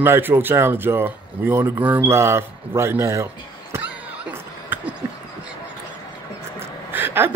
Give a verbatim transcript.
Nitro Challenge, y'all. We on the Groom Live right now. I